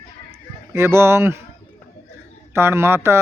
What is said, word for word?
এবং তার মাতা